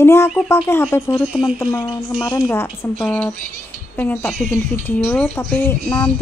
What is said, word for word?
Ini aku pakai H P baru teman-teman, kemarin nggak sempat pengen tak bikin video, tapi nanti